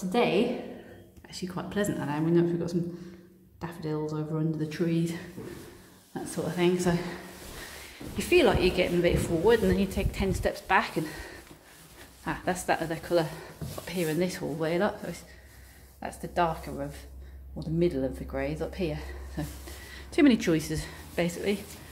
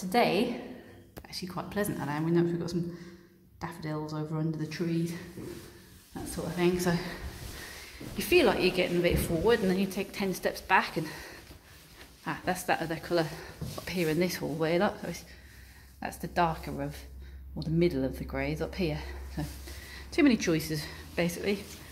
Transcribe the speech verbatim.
Today, actually quite pleasant out there. We know we've got some daffodils over under the trees, that sort of thing. So you feel like you're getting a bit forward and then you take ten steps back and ah, that's that other colour up here in this hallway. Look, that's the darker of, or the middle of the greys up here. So too many choices basically.